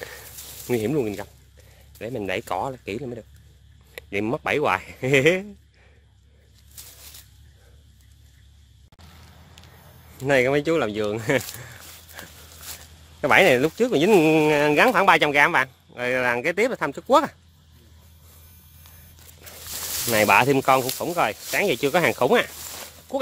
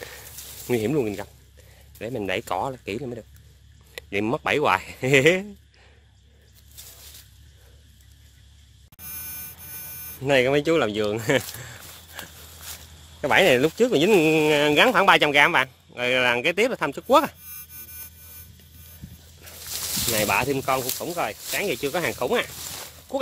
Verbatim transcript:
Nguy hiểm luôn, gặp để mình đẩy cỏ lại kỹ lên mới được, vậy mất bẫy hoài. Này có mấy chú làm vườn. Cái bẫy này lúc trước mình dính gắn khoảng ba trăm gram bạn, rồi làm cái tiếp là thăm xuất quốc. Này bạ thêm con cũng khủng rồi, sáng giờ chưa có hàng khủng à.